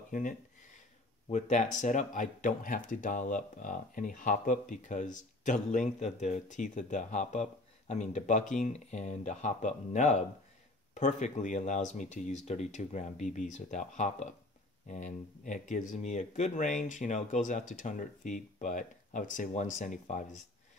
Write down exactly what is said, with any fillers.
unit. With that setup, I don't have to dial up uh, any hop up because the length of the teeth of the hop up, I mean the bucking and the hop up nub perfectly allows me to use thirty-two gram B Bs without hop up. And it gives me a good range, you know, it goes out to two hundred feet, but I would say one seventy-five is